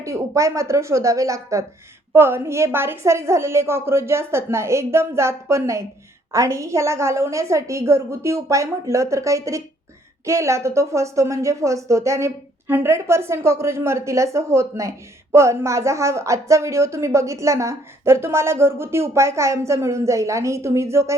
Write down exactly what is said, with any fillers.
उपाय मात्र शोधावे लागतात. पण हे बारीक सारीक झालेले कॉक्रोच जे असतात ना, एकदम जात पण नाहीत आणि ह्याला घालवण्यासाठी घरगुती उपाय म्हटलं तर काहीतरी केला तर तो फसतो म्हणजे फसतो. त्याने हंड्रेड पर्सेंट कॉक्रोच मरतील असं होत नाही. पण माझा हा आजचा व्हिडिओ तुम्ही बघितला ना तर तुम्हाला घरगुती उपाय कायमचा मिळून जाईल आणि तुम्ही जो काही